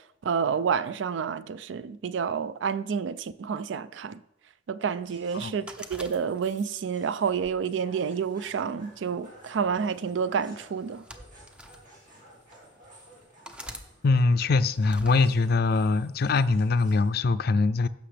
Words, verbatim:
呃，晚上啊，就是比较安静的情况下看，就感觉是哦，特别的温馨，然后也有一点点忧伤，就看完还挺多感触的。嗯，确实，我也觉得，就按你的那个描述，可能这个